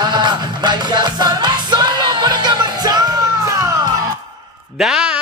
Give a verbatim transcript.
Vaya solo, solo por que marchar. Da.